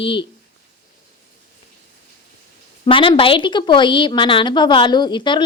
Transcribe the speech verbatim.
మనం బయటికి పోయి మన అనుభవాలు ఇతరుల